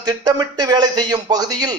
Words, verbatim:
திட்டமிட்டு வேலை செய்யும் பகுதியில்